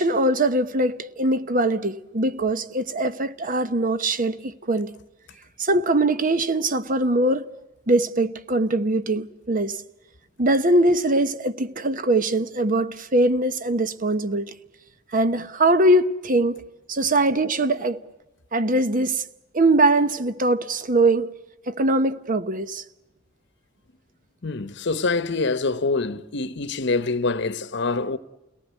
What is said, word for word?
Also reflect inequality because its effects are not shared equally. Some communications suffer more despite contributing less. Doesn't this raise ethical questions about fairness and responsibility? And how do you think society should ac- address this imbalance without slowing economic progress? Hmm. Society as a whole, e- each and every one, it's our own